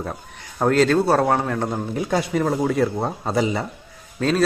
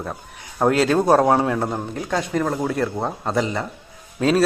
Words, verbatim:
അപ്പോൾ എരിവ് കുറവാണ് വേണ്ടെന്നുണ്ടെങ്കിൽ കാശ്മീരി മുളക് പൊടി ചേർക്കുക. അതല്ല മെയിൻ